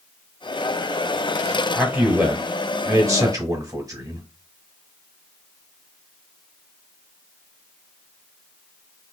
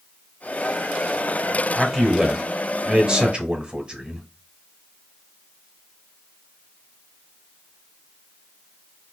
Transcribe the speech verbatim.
After you left, I had such a wonderful dream.